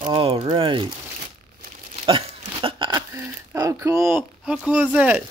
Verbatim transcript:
All right. How cool. How cool is that?